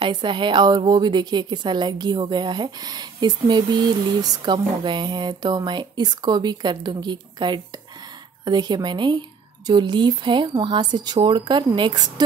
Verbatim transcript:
ऐसा है। और वो भी देखिए कैसा लगी हो गया है, इसमें भी लीव्स कम हो गए हैं, तो मैं इसको भी कर दूंगी कट। देखिए मैंने जो लीफ है वहाँ से छोड़कर नेक्स्ट